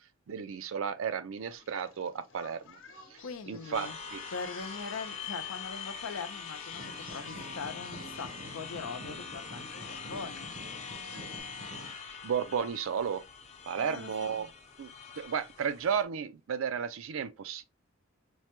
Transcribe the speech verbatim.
dell'isola era amministrato a Palermo. Quindi Infatti per venire cioè quando vengo a Palermo immagino che potrò visitare un sacco di robe riguardanti i Borboni. Borboni solo, Non lo so. Palermo, guarda, tre giorni vedere la Sicilia è impossibile.